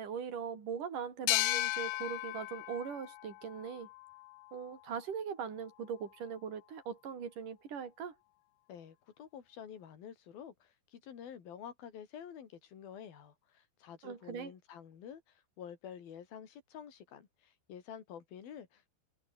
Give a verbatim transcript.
오히려 뭐가 나한테 맞는지 고르기가 좀 어려울 수도 있겠네. 어, 자신에게 맞는 구독 옵션을 고를 때 어떤 기준이 필요할까? 네, 구독 옵션이 많을수록 기준을 명확하게 세우는 게 중요해요. 자주 아, 그래? 보는 장르, 월별 예상 시청 시간, 예산 범위를